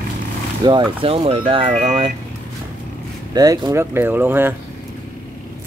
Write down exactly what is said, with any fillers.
Rồi sáu mười đa bà con ơi. Đế cũng rất đều luôn ha.